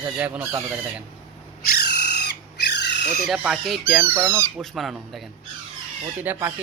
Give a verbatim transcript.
যে কোনো প্রান্ত দেখে দেখেন প্রতিটা পাখি ট্যাম করানো পোষ মানানো দেখেন প্রতিটা পাখি